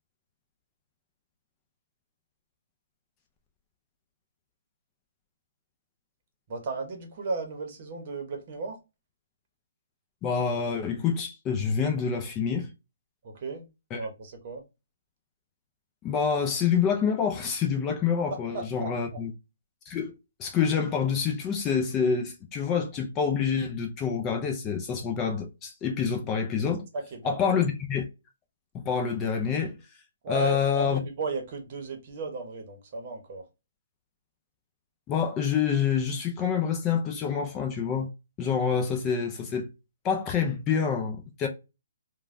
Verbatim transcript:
Bon, t'as regardé du coup la nouvelle saison de Black Mirror? Bah, écoute, je viens de la finir. Ok, t'en as pensé quoi? Bah, c'est du Black Mirror, c'est du Black Mirror, quoi. Genre, euh, ce que, ce que j'aime par-dessus tout, c'est, c'est, c'est- tu vois, tu n'es pas obligé de tout regarder, c'est, ça se regarde épisode par C'est épisode. ça qui est À bien. part le dernier, à part le dernier, Ouais, le euh, dernier, mais bon, il n'y a que deux épisodes en vrai, donc ça va encore. bah, je, je, je suis quand même resté un peu sur ma faim, tu vois. Genre, euh, ça c'est, ça c'est pas très bien